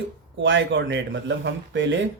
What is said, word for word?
Y coordinate, मतलब हम पहले